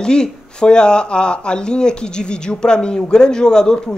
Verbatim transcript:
Ali foi a, a, a linha que dividiu para mim o grande jogador pro